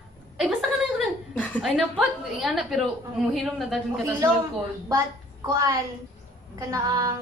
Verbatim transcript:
Ay, basta ka na lang. Ay, napot. Ingana, pero muhilom na dagan ka tas cold. But, kuan, kana ang